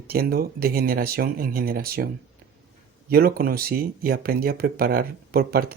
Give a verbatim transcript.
de generación en generación. Yo lo conocí y aprendí a preparar por parte